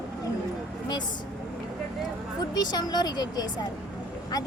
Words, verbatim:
Mess food విషయంలో reject చేశారు.